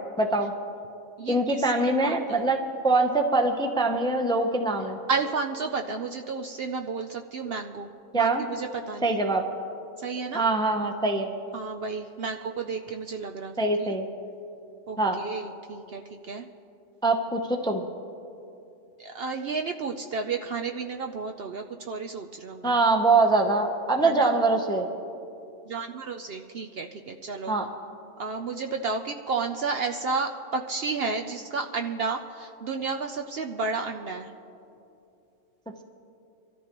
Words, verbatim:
बताओ इनकी फैमिली में मतलब कौन से फल की फैमिली में लोगों के नाम है? अल्फांसो पता है मुझे, तो उससे मैं बोल सकती हूँ मैंगो। क्या? मुझे पता सही जवाब। सही है ना? हाँ हाँ हाँ सही है। हाँ भाई मैंगो को देख के मुझे लग रहा था। सही है सही है। ओके ठीक है ठीक है। अब पूछो तुम। आ, ये नहीं पूछते अब, ये खाने पीने का बहुत हो गया, कुछ और ही सोच रही हूँ मैं। हाँ बहुत ज्यादा। अब ना जानवरों से। जानवरों से ठीक है ठीक है चलो। हाँ आ, मुझे बताओ कि कौन सा ऐसा पक्षी है जिसका अंडा दुनिया का सबसे बड़ा अंडा है?